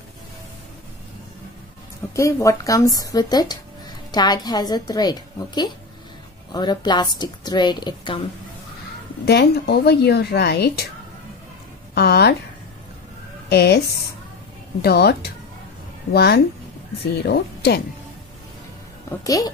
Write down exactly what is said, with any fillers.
Okay, what comes with it? Tag has a thread, okay, or a plastic thread it comes. Then over here write R S dot one zero ten. Okay,